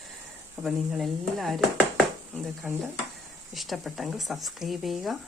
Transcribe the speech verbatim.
അപ്പോൾ നിങ്ങളെല്ലാവരും ഇത് കണ്ട് ഇഷ്ടപ്പെട്ടെങ്കിൽ സബ്സ്ക്രൈബ് ചെയ്യുക,